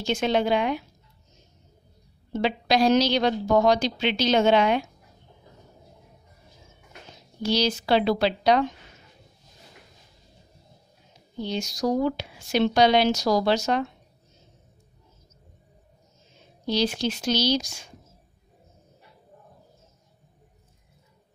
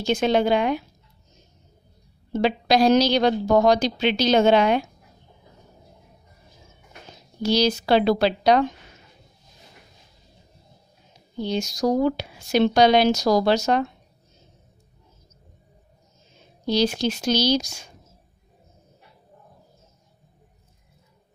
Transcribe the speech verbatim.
तरीके से लग रहा है, बट पहनने के बाद बहुत ही प्रिटी लग रहा है। ये इसका दुपट्टा, ये सूट सिंपल एंड सोबर सा, ये इसकी स्लीव्स,